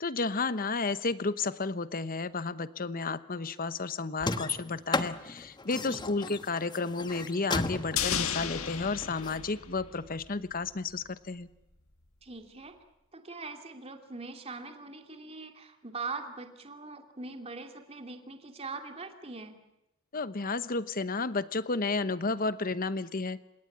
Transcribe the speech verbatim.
तो जहाँ ना ऐसे ग्रुप सफल होते हैं वहां बच्चों में आत्मविश्वास और संवाद कौशल बढ़ता है। वे तो स्कूल के कार्यक्रमों में भी आगे बढ़कर हिस्सा लेते हैं और सामाजिक व प्रोफेशनल विकास महसूस करते हैं। ठीक है। तो क्या ऐसे ग्रुप्स में शामिल होने के लिए बाद बच्चों में बड़े सपने देखने की चाह भी बढ़ती है? तो अभ्यास ग्रुप से ना बच्चों को नए अनुभव और प्रेरणा मिलती है।